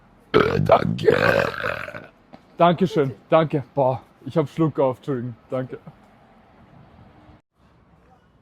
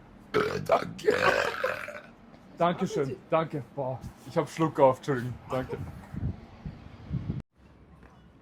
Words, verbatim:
Äh, danke. Dankeschön, danke. Boah, ich hab Schluck auf, Entschuldigung, danke.